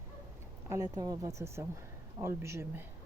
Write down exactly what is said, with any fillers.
ale te owoce są olbrzymy.